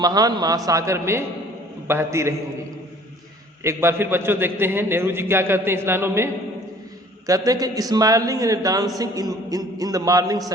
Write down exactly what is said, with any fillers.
महान महासागर में बहती रहेंगी। एक बार फिर बच्चों देखते हैं नेहरू जी क्या कहते हैं इस लाइनों में। कहते हैं कि smiling and dancing in in in the morning